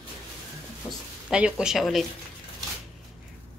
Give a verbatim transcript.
Tapos tayo ko siya ulit.